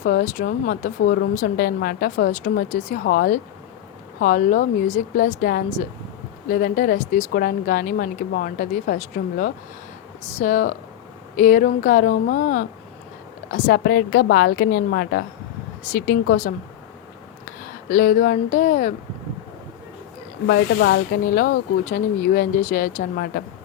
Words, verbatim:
First room మొత్తం four rooms ఉంటాయి అన్నమాట. ఫస్ట్ రూమ్ వచ్చేసి హాల్. హాల్లో మ్యూజిక్ ప్లస్ డ్యాన్స్ లేదంటే రెస్ట్ తీసుకోవడానికి కానీ మనకి బాగుంటుంది ఫస్ట్ రూమ్లో. సో ఏ రూమ్కి ఆ రూమ్ సపరేట్గా బాల్కనీ అనమాట సిట్టింగ్ కోసం. లేదు అంటే బయట బాల్కనీలో కూర్చొని వ్యూ ఎంజాయ్ చేయొచ్చు అనమాట.